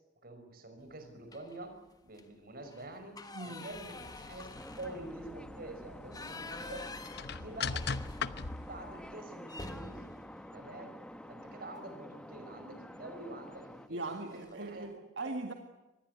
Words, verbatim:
وكانوا كاس بريطانيا بالمناسبه يعني الدوري الانجليزي ممتاز بعد الكاس تمام. انت كده عندك مرحلتين، عندك الدوري وعندك يعني اي